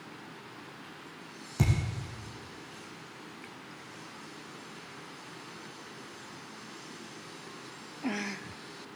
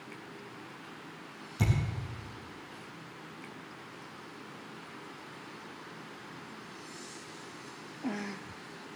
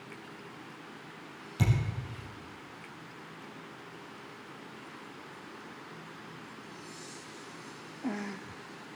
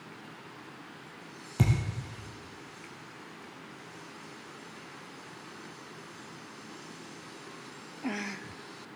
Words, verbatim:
(no speech)